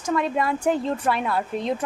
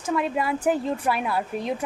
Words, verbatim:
हमारी ब्रांच है uterine artery.